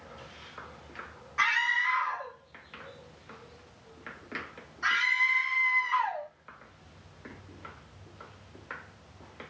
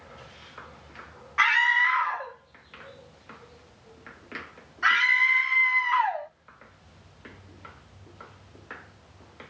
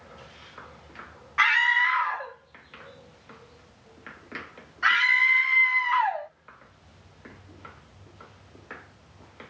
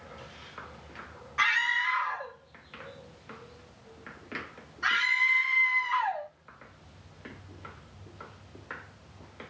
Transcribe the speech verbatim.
(no speech)